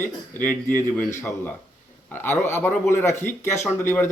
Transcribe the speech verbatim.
Rate দিয়ে দেবো ইনশাল্লাহ। আর আরও আবারও বলে রাখি, ক্যাশ অন ডেলিভারি